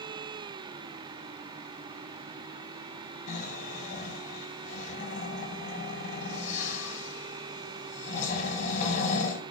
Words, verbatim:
(no speech)